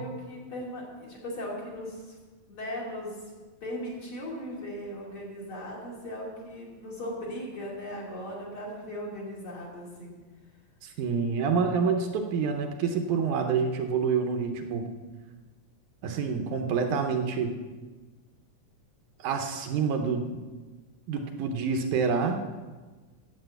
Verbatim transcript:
o que, tipo assim, é o que nos, né, nos permitiu viver organizados e é o que nos obriga, né, agora para viver organizado, assim. Sim, é uma, é uma distopia, né? Porque se por um lado a gente evoluiu num ritmo, assim, completamente acima do, do que podia esperar,